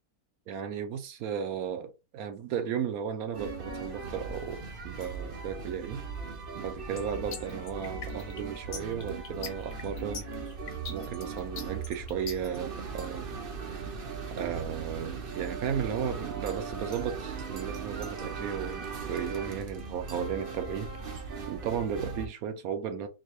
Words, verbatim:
يعني بص، آه، يعني ببدأ اليوم اللي هو إن أنا ببقى مثلا بفطر أو ب- باكل يعني. بعد كده بقى ببدأ إن هو أهضم شوية، وبعد كده أتمرن. ممكن مثلا أجري شوية. آه، آه، يعني فاهم اللي هو ب- بس بظبط، لازم أظبط أكلي ويومي يعني اللي هو حوالين التمرين. وطبعا بيبقى فيه شوية صعوبة إن